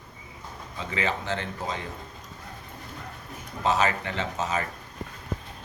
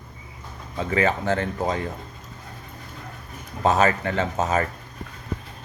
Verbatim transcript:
Mag-react na rin po kayo. Pa-heart na lang, pa-heart.